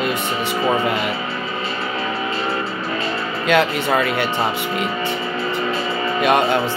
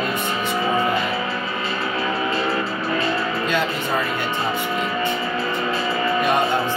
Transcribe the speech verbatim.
Loose to this Corvette. Yep, he's already hit top speed. Yeah, that was